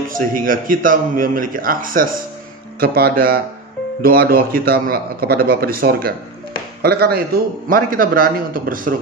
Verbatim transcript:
sehingga kita memiliki akses kepada doa-doa kita kepada Bapa di sorga. Oleh karena itu, mari kita berani untuk berseru